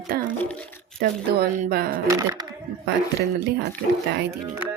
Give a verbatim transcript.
ತೆಗೆದು ಒಂದು ಬಾ ಇದಕ್ಕೆ ಪಾತ್ರೆಯಲ್ಲಿ ಹಾಕಿಡ್ತಾ ಇದ್ದೀನಿ.